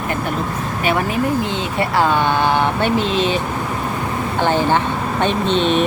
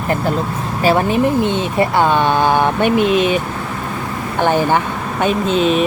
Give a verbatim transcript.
แคนตาลูปแต่วันนี้ไม่มีเอ่อไม่มีอะไรนะไม่มี